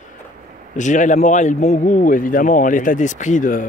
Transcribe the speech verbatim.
Je dirais la morale et le bon goût, évidemment, l'état d'esprit de,